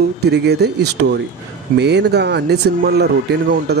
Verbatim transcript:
తిరిగేదే ఈ స్టోరీ. మెయిన్గా అన్ని సినిమాల్లో రొటీన్గా ఉంటుంది